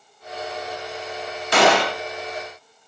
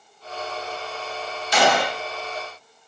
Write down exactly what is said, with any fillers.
(no speech)